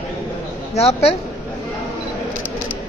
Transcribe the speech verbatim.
यहाँ पे